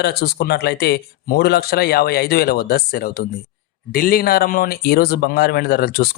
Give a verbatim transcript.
చూసుకున్నట్లయితే మూడు లక్షల యాభై ఐదు వేల వద్ద సేల్ అవుతుంది. ఢిల్లీ నగరంలోని ఈరోజు బంగారం వెండి ధరలు చూసుకు